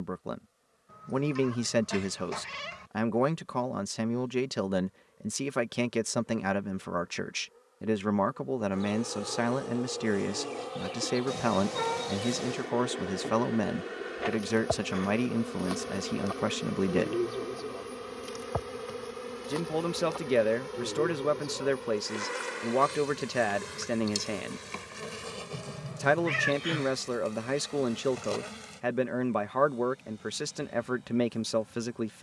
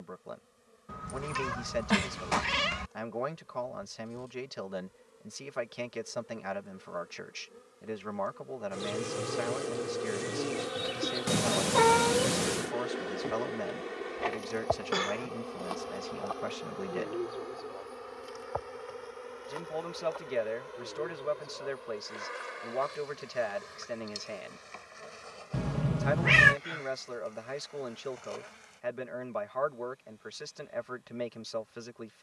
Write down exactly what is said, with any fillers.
Brooklyn. One evening he said to his host, "I am going to call on Samuel J. Tilden and see if I can't get something out of him for our church. It is remarkable that a man so silent and mysterious, not to say repellent, in his intercourse with his fellow men, could exert such a mighty influence as he unquestionably did." Jim pulled himself together, restored his weapons to their places, and walked over to Tad, extending his hand. The title of champion wrestler of the high school in Chillicothe had been earned by hard work and persistent effort to make himself physically fit.